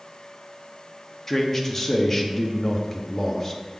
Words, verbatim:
Strange to say, she did not get lost.